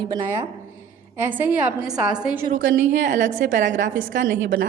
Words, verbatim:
बनाया। ऐसे ही आपने सात से ही शुरू करनी है, अलग से पैराग्राफ इसका नहीं बना।